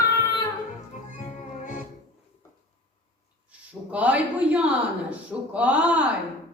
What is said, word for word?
Шукай, Буяне, шукай.